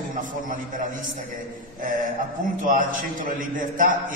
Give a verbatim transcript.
una forma liberalista che eh, appunto ha al centro la libertà